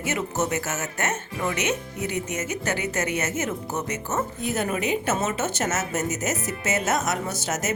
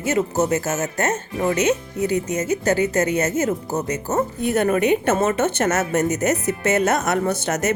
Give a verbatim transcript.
ರುಬ್ಕೋಬೇಕಾಗತ್ತೆ. ನೋಡಿ ಈ ರೀತಿಯಾಗಿ ತರಿ ತರಿಯಾಗಿ ರುಬ್ಕೋಬೇಕು. ಈಗ ನೋಡಿ ಟೊಮೊಟೊ ಚೆನ್ನಾಗಿ ಬೆಂದಿದೆ, ಸಿಪ್ಪೆ ಎಲ್ಲ ಆಲ್ಮೋಸ್ಟ್ ಅದೇ